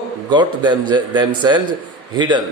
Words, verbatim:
got them, themselves hidden.